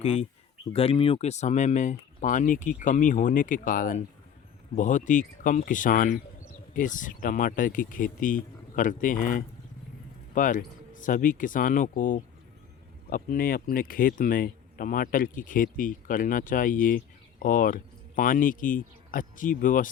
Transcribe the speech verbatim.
कि गर्मियों के समय में पानी की कमी होने के कारण बहुत ही कम किसान इस टमाटर की खेती करते हैं, पर सभी किसानों को अपने अपने खेत में टमाटर की खेती करना चाहिए और पानी की अच्छी व्यवस्था